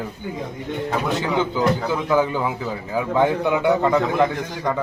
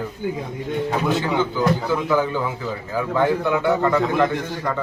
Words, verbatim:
সামনে কিন্তু ভিতরের তালাগুলো ভাঙতে পারেনি, আর বাইরের তালাটা কাটা কাটা